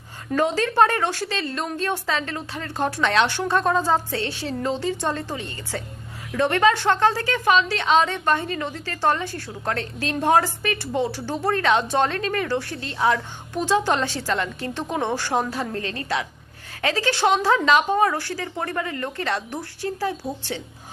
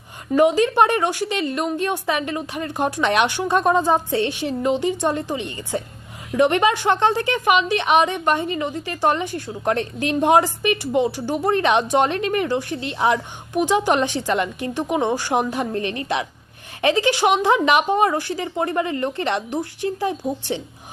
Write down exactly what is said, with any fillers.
নদীর পাড়ে রশিদের লুঙ্গি ও স্যান্ডেল উদ্ধারের ঘটনায় আশঙ্কা করা যাচ্ছে সে নদীর জলে তলিয়ে গেছে। রবিবার সকাল থেকে ফান্দি আরএফ বাহিনী নদীতে তল্লাশি শুরু করে। দিনভর স্পিড বোট ডুবুরিরা জলে নেমে রশিদি আর পূজা তল্লাশি চালান, কিন্তু কোনো সন্ধান মেলেনি তার। এদিকে সন্ধান না পাওয়া রশিদের পরিবারের লোকেরা দুশ্চিন্তায় ভুগছেন।